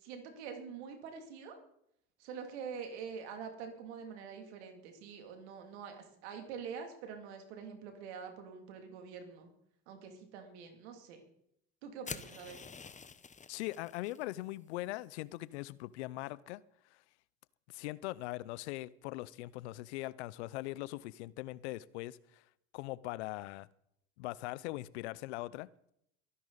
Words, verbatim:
siento que es muy parecido, solo que eh, adaptan como de manera diferente, ¿sí? O no, no hay, hay peleas, pero no es, por ejemplo, creada por un, por el gobierno, aunque sí también, no sé. ¿Tú qué opinas? A ver. Sí, a, a mí me parece muy buena, siento que tiene su propia marca. Siento, no, a ver, no sé por los tiempos, no sé si alcanzó a salir lo suficientemente después como para basarse o inspirarse en la otra,